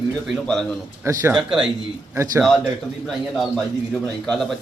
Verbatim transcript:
video ਪਹਿਲਾਂ ਪਾ ਦਾਂਗੇ ਉਹਨੂੰ ਅੱਛਾ ਚੈੱਕ ਕਰਾਈ ਦੀ ਨਾਲ ਡਾਕਟਰ ਦੀ ਬਣਾਈ ਹੈ ਨਾਲ ਮੱਝ ਦੀ ਵੀਡੀਓ ਬਣਾਈ ਕੱਲ ਆਪਾਂ